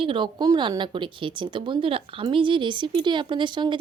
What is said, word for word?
অনেক রকম রান্না করে খেয়েছেন। তো বন্ধুরা, আমি যে রেসিপিটি আপনাদের সঙ্গে